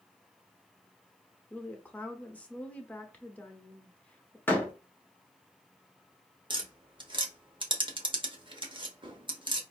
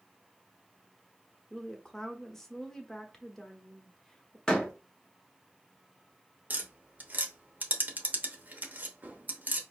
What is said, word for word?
Julia Cloud went slowly back to the dining room.